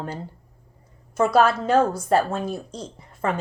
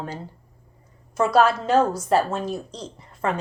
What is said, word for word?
woman, for God knows that when you eat from